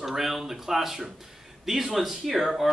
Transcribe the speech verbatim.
around the classroom. These ones here are